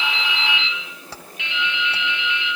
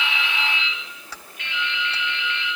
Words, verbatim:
(no speech)